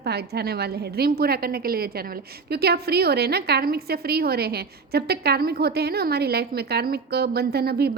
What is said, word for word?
भाग जाने वाले हैं, ड्रीम पूरा करने के लिए जाने वाले, क्योंकि आप फ्री हो रहे हैं ना, कार्मिक से फ्री हो रहे हैं। जब तक कार्मिक होते हैं ना हमारी लाइफ में, कार्मिक बंधन अभी